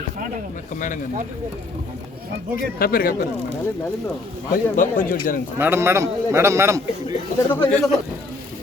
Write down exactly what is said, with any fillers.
madam madam madam madam